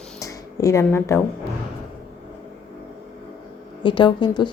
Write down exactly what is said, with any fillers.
এই রান্নাটাও, এটাও কিন্তু